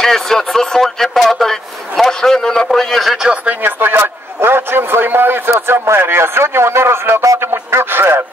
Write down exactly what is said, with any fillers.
чистять, сосульки падають, машини на проїжджій частині стоять. От чим займається ця мерія. Сьогодні вони розглядатимуть бюджет.